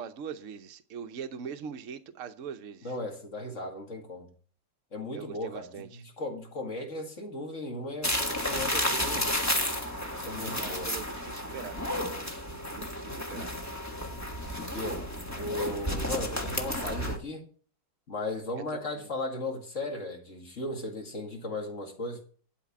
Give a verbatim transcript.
as duas vezes. Eu ria do mesmo jeito as duas vezes. Não, essa dá risada, não tem como. É muito boa, cara. De, de, de comédia, sem dúvida nenhuma, é, é muito boa. Mano, vou dar uma saída aqui, mas vamos marcar de falar de novo de série, velho, de, de filme, você, você indica mais algumas coisas?